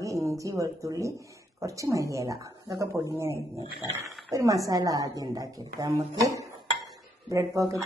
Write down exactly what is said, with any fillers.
ഇഞ്ചി വെളുത്തുള്ളി കുറച്ച് മല്ലിയില അതൊക്കെ പൊടിഞ്ഞ് കഴിഞ്ഞിട്ട് ഒരു മസാല ആദ്യം ഉണ്ടാക്കിയെടുക്കാം. നമുക്ക് ബ്രെഡ് പോക്കറ്റ്